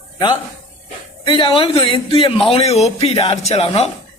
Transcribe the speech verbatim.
နော်တေးကြဝမ်းပြီဆိုရင်သူ့ရဲ့မောင်းလေးကိုဖိတာတစ်ချက်လောက်နော်